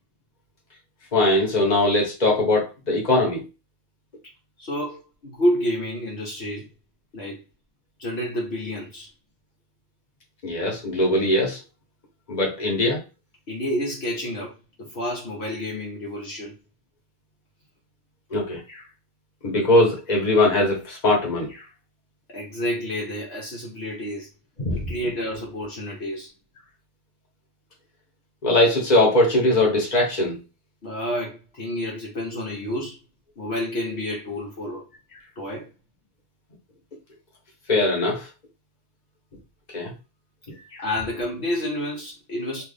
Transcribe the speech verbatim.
Fine. So now let's talk about the economy. So good gaming industry like generate the billions. Yes, globally, yes. But India? India is catching up. The fast mobile gaming revolution. Okay. Because everyone has a smartphone. Exactly, the accessibilities, the creators opportunities. Well, I should say opportunities or distraction. I think it depends on a use. Mobile can be a tool for toy. Fair enough. Okay. And the companies invest invest